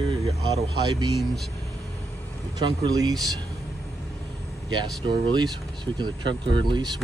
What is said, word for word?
Your auto high beams, your trunk release, gas door release. Speaking of the trunk door release,